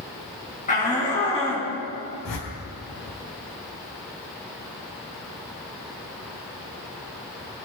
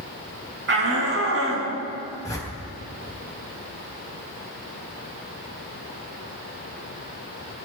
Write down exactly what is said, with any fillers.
(no speech)